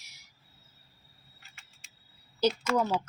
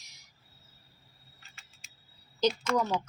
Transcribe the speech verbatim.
ఎక్కువ మొక్క